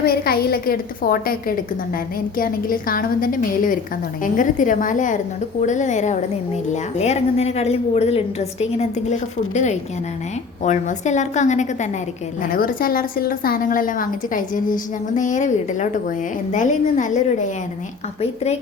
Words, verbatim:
പേര് കയ്യിലൊക്കെ എടുത്ത് ഫോട്ടോ ഒക്കെ എടുക്കുന്നുണ്ടായിരുന്നു. എനിക്കാണെങ്കിൽ കാണുമ്പോൾ തന്നെ മേലെ ഒരുക്കാൻ തുടങ്ങി. ഭയങ്കര തിരമാല ആയിരുന്നുകൊണ്ട് കൂടുതൽ നേരം അവിടെ നിന്നില്ല. അല്ലേ ഇറങ്ങുന്നതിനെക്കാളും കൂടുതൽ ഇൻട്രസ്റ്റ് ഇങ്ങനെ എന്തെങ്കിലുമൊക്കെ ഫുഡ് കഴിക്കാനാണ്. ഓൾമോസ്റ്റ് എല്ലാവർക്കും അങ്ങനെയൊക്കെ തന്നെ ആയിരിക്കും. അങ്ങനെ കുറച്ച് അല്ലറ ചില്ലറ സാധനങ്ങളെല്ലാം വാങ്ങിച്ച് കഴിച്ചതിന് ശേഷം ഞങ്ങൾ നേരെ വീട്ടിലോട്ട് പോയേ. എന്തായാലും ഇന്ന് നല്ലൊരു ഡേ ആയിരുന്നേ. അപ്പോൾ ഇത്രയും